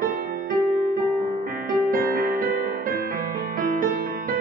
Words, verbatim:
(no speech)